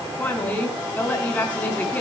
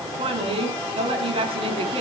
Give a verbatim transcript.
Finally, they'll let you back in as a kid.